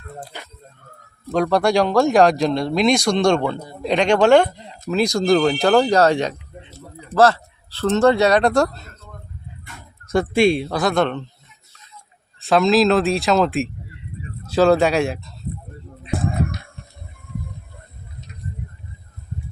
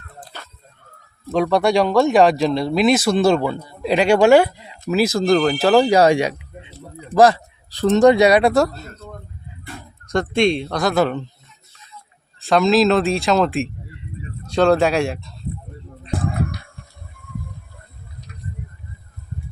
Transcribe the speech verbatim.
গোলপাতা জঙ্গল যাওয়ার জন্য, মিনি সুন্দরবন এটাকে বলে, মিনি সুন্দরবন। চলো যাওয়া যাক। বাহ, সুন্দর জায়গাটা তো সত্যি অসাধারণ। সামনেই নদী ইছামতি, চলো দেখা যাক।